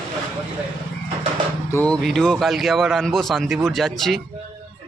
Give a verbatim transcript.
তো ভিডিও কালকে আবার আনবো, শান্তিপুর যাচ্ছি।